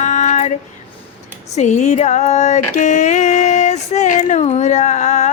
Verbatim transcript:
सिर के सिनुरा